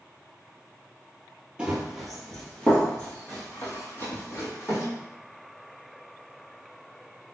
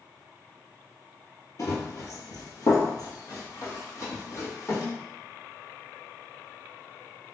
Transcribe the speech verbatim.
(no speech)